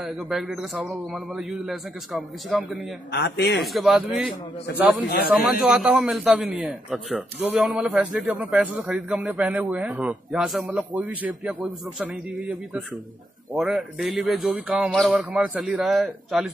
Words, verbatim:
जो बैकडेट का साबुन मतलब यूजलेस है, किस काम किसी काम के नहीं है, आते हैं उसके बाद भी साबुन सामान जो आता है मिलता भी नहीं है। अच्छा, जो भी हमने मतलब फैसिलिटी अपने पैसों से खरीद कर हमने पहने हुए हैं, यहाँ से मतलब कोई भी सेफ्टी या कोई भी सुरक्षा नहीं दी गई अभी तक। और डेली पे जो भी काम हमारा वर्क हमारा चल ही रहा है, चालीस